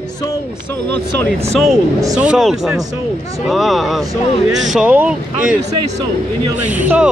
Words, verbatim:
Soul, soul, not solid. Soul, soul. Soul, uh-huh. soul, soul, ah, soul. Yeah. Soul. How is... do you say soul in your language? Soul.